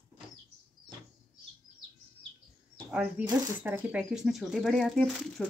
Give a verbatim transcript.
और वीवर्स इस तरह के पैकेट्स में छोटे बड़े आते हैं।